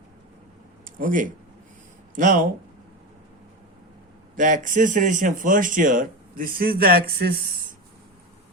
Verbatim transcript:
Okay. Now, the acceleration first here, this is the axis